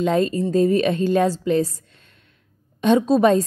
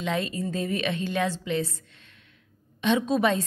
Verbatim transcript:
lie in Devi Ahilya's place. Harkubai